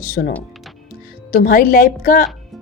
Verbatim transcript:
सुनो, तुम्हारी लाइफ का